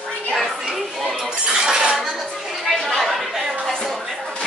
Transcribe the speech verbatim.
Grazie.